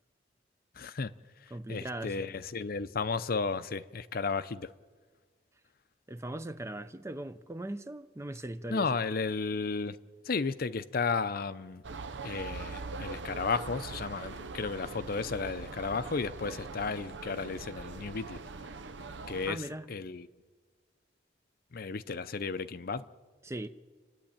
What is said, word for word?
Complicada esa. Este es el, el famoso, sí, escarabajito. ¿El famoso escarabajito? ¿Cómo, cómo es eso? No me sé la historia esa. No, el, el- sí, viste que está mm, eh, el escarabajo, se llama, creo que la foto esa era del escarabajo, y después está el que ahora le dicen el New Beetle, que Ah, es mirá. el, eh, ¿viste la serie Breaking Bad? Sí.